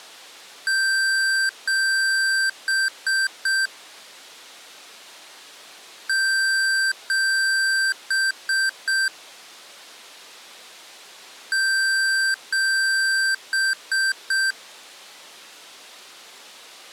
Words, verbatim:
(no speech)